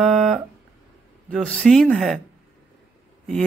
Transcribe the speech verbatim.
जो सीन है